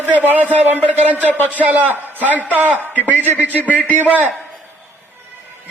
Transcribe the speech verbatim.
बाळासाहेब आंबेडकरांच्या पक्षाला सांगता की बीजेपीची बी टीम आहे.